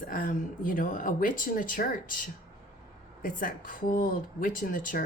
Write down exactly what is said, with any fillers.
um, you know, a witch in a church. It's that cold witch in the church.